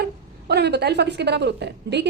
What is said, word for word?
और हमें पता है अल्फा किसके बराबर होता है, डी के